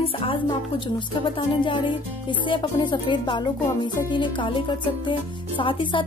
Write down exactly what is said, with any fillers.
आज मैं आपको जो नुस्खा बताने जा रही हूँ, इससे आप अपने सफेद बालों को हमेशा के लिए काले कर सकते हैं। साथ ही साथ